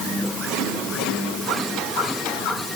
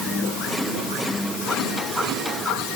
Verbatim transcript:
(no speech)